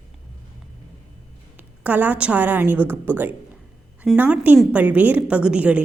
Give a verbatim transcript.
கலாச்சார அணிவகுப்புகள் நாட்டின் பல்வேறு பகுதிகளில்